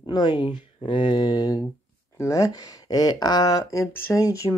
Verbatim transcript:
No i yy, tyle. Yy, a przejdźmy